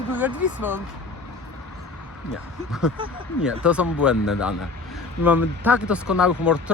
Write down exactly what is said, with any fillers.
Nad Wisłą. Nie. Nie, to są błędne dane. My mamy tak doskonały humor.